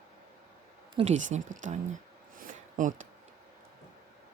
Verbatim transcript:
Різні питання. От.